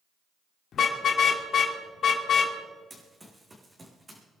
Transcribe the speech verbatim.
(no speech)